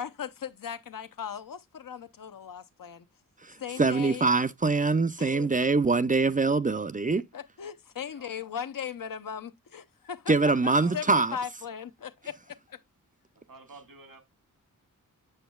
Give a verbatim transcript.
That's what Zach and I call it. We'll put it on the total loss plan. Same seventy-five day. Plan, same day, one day availability. Same day, one day minimum. Give it a month tops. Plan. Thought about doing it.